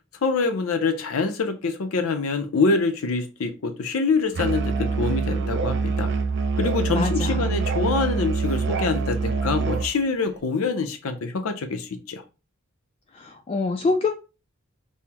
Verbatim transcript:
서로의 문화를 자연스럽게 소개를 하면 오해를 줄일 수도 있고 또 신뢰를 쌓는 데도 도움이 된다고 합니다. 그리고 맞아. 점심시간에 좋아하는 음식을 소개한다든가 뭐 취미를 공유하는 시간도 효과적일 수 있죠. 어, 소규